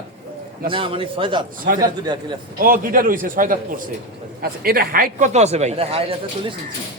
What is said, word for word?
না মানে ছয় দাঁত ছয় দাঁত দুইটা আছে ও দুইটা রইছে ছয় দাঁত পড়ছে আচ্ছা এটা হাইট কত আছে ভাই এটা হাইট আছে চল্লিশ ইঞ্চি